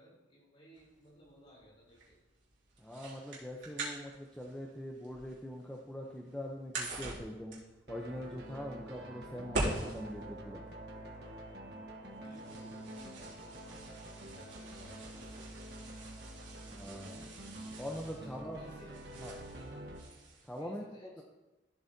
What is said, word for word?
हाँ मतलब जैसे वो मतलब चल रहे थे बोल रहे थे उनका पूरा किरदार में किसके होता एकदम ओरिजिनल जो था उनका पूरा सेम बन गया था पूरा। और मतलब छावा हाँ छावा में